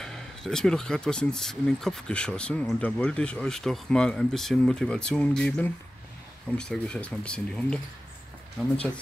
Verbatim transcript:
Da ist mir doch gerade was ins, in den Kopf geschossen und da wollte ich euch doch mal ein bisschen Motivation geben. Komm, ich zeige euch erstmal ein bisschen die Hunde. Ja, mein Schatz.